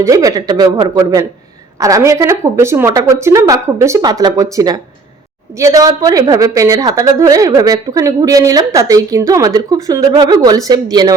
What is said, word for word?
যে ব্যাটারটা ব্যবহার করবেন। আর আমি এখানে খুব বেশি মোটা করছি না বা খুব বেশি পাতলা করছি না। দিয়ে দেওয়ার পর এভাবে পেনের হাতাটা ধরে এভাবে একটুখানি ঘুরিয়ে নিলাম, তাতেই কিন্তু আমাদের খুব সুন্দরভাবে গোল শেপ দিয়ে নেওয়া